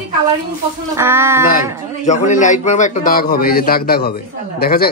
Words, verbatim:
যখনই লাইট মারবে একটা দাগ হবে, এই যে দাগ দাগ হবে, দেখা যায়।